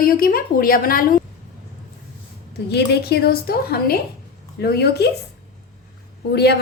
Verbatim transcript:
लोइयों की मैं पूड़ियाँ बना लूँगी। तो ये देखिए दोस्तों, हमने लोइयों की पूड़ियाँ